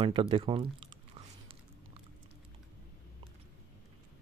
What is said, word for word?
pointer দেখুন,